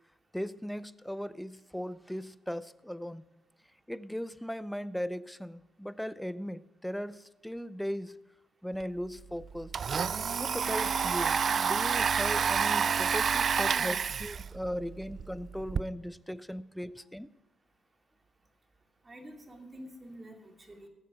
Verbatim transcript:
This next hour is for this task alone. It gives my mind direction, but I'll admit there are still days when I lose focus. What about you? Do you have any strategies that help you uh, regain control when distraction creeps in? I do something similar actually.